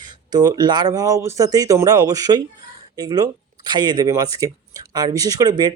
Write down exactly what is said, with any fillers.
তো লার্ভা অবস্থাতেই তোমরা অবশ্যই এগুলো খাইয়ে দেবে মাছকে। আর বিশেষ করে বেড